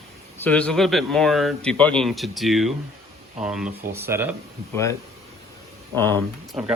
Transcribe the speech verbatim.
So there's a little bit more debugging to do on the full setup, but um, I've got